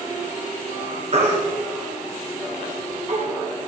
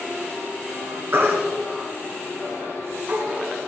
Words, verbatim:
(no speech)